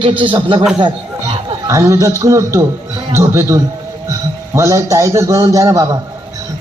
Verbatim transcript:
त्याची स्वप्न पडतात आणि मी दचकून उठतो झोपेतून. मला एक ताईतच बनवून द्या ना बाबा.